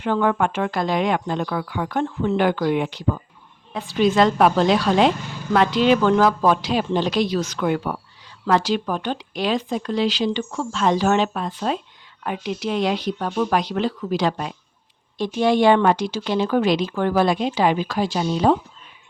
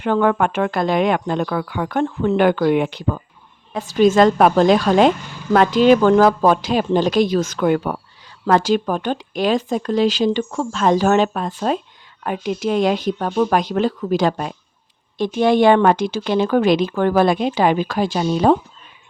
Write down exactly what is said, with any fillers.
ৰঙৰ পাটৰ কালাৰে আপোনালোকৰ ঘৰখন সুন্দৰ কৰি ৰাখিব। বেষ্ট ৰিজাল্ট পাবলৈ হ'লে মাটিৰে বনোৱা পটহে আপোনালোকে ইউজ কৰিব। মাটিৰ পটত এয়াৰ চাৰ্কুলেশ্যনটো খুব ভাল ধৰণে পাছ হয় আৰু তেতিয়া ইয়াৰ শিপাবোৰ বাঢ়িবলৈ সুবিধা পায়। এতিয়া ইয়াৰ মাটিটো কেনেকৈ ৰেডি কৰিব লাগে তাৰ বিষয়ে জানি লওঁ।